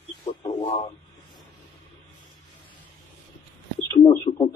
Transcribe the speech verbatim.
Est-ce que moi, je compte